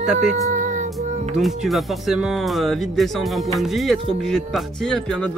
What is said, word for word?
taper. Donc tu vas forcément euh, vite descendre en point de vie, être obligé de partir, et puis un autre